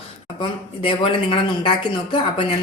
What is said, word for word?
അപ്പം ഇതേപോലെ നിങ്ങളൊന്ന് ഉണ്ടാക്കി നോക്കുക. അപ്പം ഞാൻ